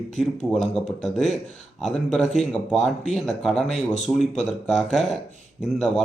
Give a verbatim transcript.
தீர்ப்பு வழங்கப்பட்டது. அதன் பிறகு எங்கள் பாட்டி அந்த கடனை வசூலிப்பதற்காக இந்த